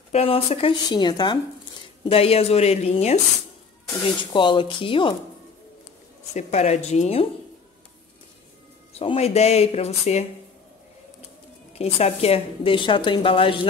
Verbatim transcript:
pra nossa caixinha, tá? Daí, as orelhinhas, a gente cola aqui, ó, separadinho. Só uma ideia aí pra você, quem sabe quer deixar a tua embalagem